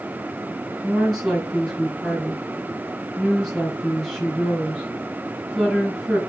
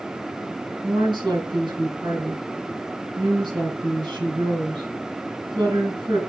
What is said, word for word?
Morns like these we parted, moons like these she rose, flutter, flirt